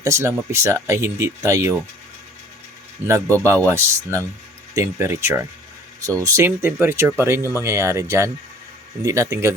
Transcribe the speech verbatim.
silang mapisa ay hindi tayo nagbabawas ng temperature. So, same temperature pa rin yung mangyayari dyan. Hindi natin gagawin